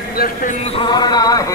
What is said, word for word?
लक्ष्मी सुवर्ण